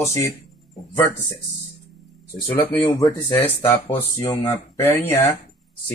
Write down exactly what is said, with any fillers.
opposite vertices. So, isulat mo yung vertices, tapos yung uh, pair niya,